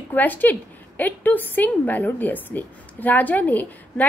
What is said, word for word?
requested it to sing melodiously. राजा ने